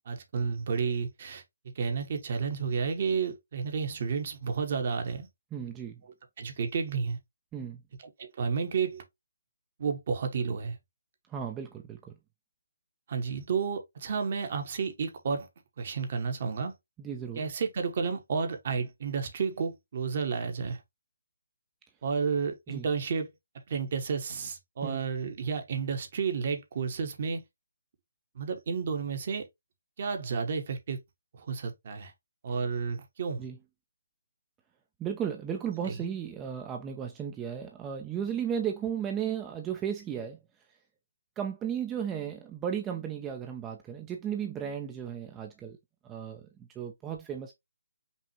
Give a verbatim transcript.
आजकल बड़ी ये कहें ना कि चैलेंज हो गया है कि कहीं न कहीं स्टूडेंट्स बहुत ज़्यादा आ रहे हैं, हुँ, जी। वो मतलब एजुकेटेड भी हैं, हुँ। लेकिन एम्प्लॉयमेंट रेट वो बहुत ही लो है। हाँ, बिल्कुल, बिल्कुल। हाँ जी, तो अच्छा मैं आपसे एक और क्वेश्चन करना चाहूँगा, जी, ज़रूर। कैसे करिकुलम और आई इंडस्ट्री को क्लोज़र लाया जाए? और जी। इंटर्नशिप, अप्रेंटिसेस हुँ। और या इंडस्ट्री लेड कोर्सेज़ में मतलब इन दोनों में से क्या ज़्यादा इफ़ेक्टिव हो सकता है और क्यों? जी। बिल्कुल, बिल्कुल, बहुत बताइए। सही अ, आपने क्वेश्चन किया है। अ, यूजुअली मैं देखूँ मैंने अ, जो फेस किया है, कंपनी जो है, बड़ी कंपनी की अगर हम बात करें, जितनी भी ब्रांड जो हैं आजकल अ, जो बहुत फ़ेमस